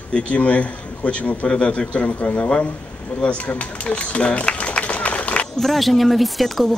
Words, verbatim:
які ми хочемо передати. Вікторія Миколаївна, вам, будь ласка. Да. Враженнями від святкового